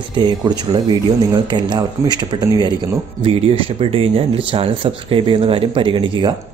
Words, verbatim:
സ്റ്റേയെക്കുറിച്ചുള്ള video നിങ്ങൾക്ക് എല്ലാവർക്കും ഇഷ്ടപ്പെട്ടെന്ന് വിചാരിക്കുന്നു. വീഡിയോ ഇഷ്ടപ്പെട്ടു കഴിഞ്ഞാൽ എൻ്റെ ചാനൽ സബ്സ്ക്രൈബ് ചെയ്യുന്ന കാര്യം പരിഗണിക്കുക.